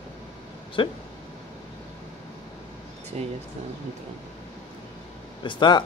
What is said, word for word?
¿Sí? Sí, ya está entrando. Está